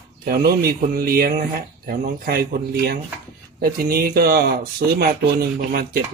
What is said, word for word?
แถวโน้นมีคนเลี้ยงนะฮะแถวน้องคายคนเลี้ยงแล้วทีนี้ก็ซื้อมาตัวหนึ่งประมาณเจ็ด